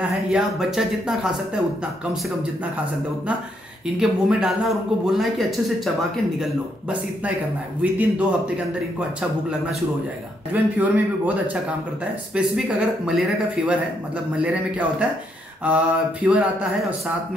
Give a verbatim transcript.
है, या बच्चा जितना खा सकता है उतना, कम से कम जितना खा सकता है उतना इनके मुंह में डालना और उनको बोलना है कि अच्छे से चबा के निगल लो, बस इतना ही करना है। विद इन दो हफ्ते के अंदर इनको अच्छा भूख लगना शुरू हो जाएगा। अजवाइन फीवर में भी बहुत अच्छा काम करता है। स्पेसिफिक अगर मलेरिया का फीवर है, मतलब मलेरिया में क्या होता है, फीवर आता है और साथ में